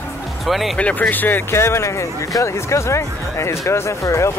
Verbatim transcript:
twenty. Really appreciate Kevin and his, your cousin, his cousin, right? And his cousin for helping.